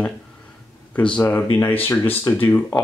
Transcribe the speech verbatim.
because uh, it'd be nicer just to do all